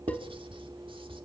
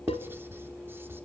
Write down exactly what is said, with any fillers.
(no speech)